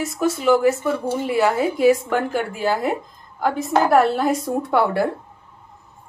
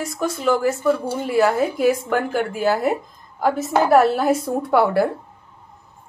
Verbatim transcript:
इसको slow gas पर भून लिया है, गैस बंद कर दिया है। अब इसमें डालना है सूंठ पाउडर।